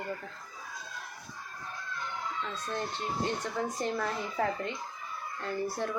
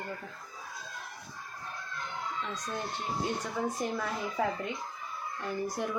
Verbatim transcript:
बघा असं याची याचं पण सेम आहे फॅब्रिक आणि सर्व